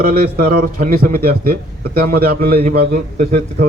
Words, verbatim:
स्तरावर छाननी समिती असते, तर त्यामध्ये आपल्याला ही बाजू तसेच तिथं